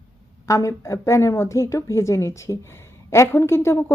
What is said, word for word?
আমি প্যানের মধ্যে একটু ভেজে নিচ্ছি। এখন কিন্তু আমি